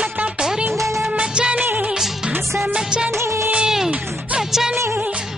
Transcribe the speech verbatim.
போறீங்களா மச்சானே, ஆசை மச்சானே, மச்சானே